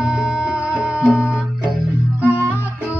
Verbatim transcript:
(no speech)